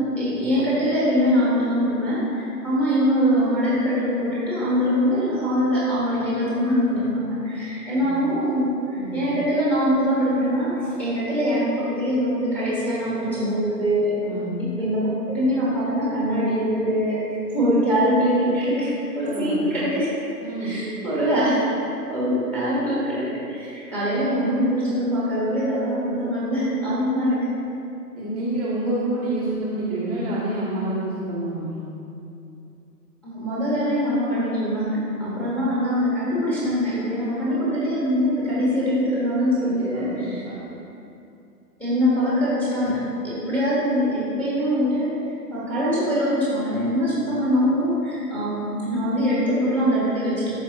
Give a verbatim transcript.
எ என் கட்டில்ல எப்பயுமே நான் மட்டும் தான் படுப்பேன். அம்மா இன்னொரு மடக்கு கட்டில் போட்டுட்டு, அதில வந்து ஹால்ல அவங்களுக்கு எங்க தோணுதோ படுப்பாங்க. என்ன ஆகும், என் கட்டில்ல நான் மட்டும் தான் படுக்கிறேன்னா, என் கட்டில்ல எனக்கு பக்கத்துலயே இன்னும் வந்து கடைசியா நான் படிச்ச புக்கு, ம். இப்ப இந்த பக்கம் திரும்பி நான் பார்த்தேன்னா கண்ணாடி இருக்குது, ஒரு கால்குலேட்டர் கிடக்கு, ஒரு சீப் ம். கிடக்கு, ம். ஒரு ஒரு ஆப்பிள் கிடக்கு. காலையில என் அம்மா எந்திரிச்சோனே பார்க்கறதுக்குள்ள இதெல்லாம் ஒருத்தவங்கல்ல. அதுதான் எனக்கு. நீங்க உங்க ரூம நீங்க சுத்தம் பண்ணிக்கிருவீங்களா? இல்ல அதையும் அம்மா தான் வந்து சுத்தம் பண்ணுவாங்களா? அ மொத வேலையா எங்க அம்மா பண்ணிட்டு இருந்தாங்க. அப்புறம் தான் வந்து அவங்க கண்டுபிடிச்சுட்டாங்க. இப்படி நம்ம பண்ணி குடுத்துட்டே இருந்தோம்னா, இது கடைசி வரைக்கும் திருடாதுன்னு சொல்லிட்டு, கண்டிப்பா, கண்டிப்பா. என்ன பழக்க வச்சுட்டாங்க. எப்படியாவது எப்பயுமே வந்துட்டு அ கலஞ்சு போயிரும்னு வச்சுக்கோங்களேன். என்ன சுத்தம் பண்ணாலும், அம் நான் வந்து எடுத்த பொருள அந்த இடத்துலயே வச்சுருவேன்.